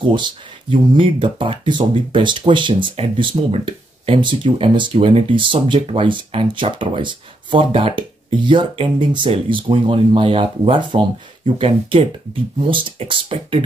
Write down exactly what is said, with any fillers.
course, you need the practice of the best questions at this moment. M C Q, M S Q, N A T, subject-wise and chapter-wise. For that, year-ending sale is going on in my app, where from you can get the most expected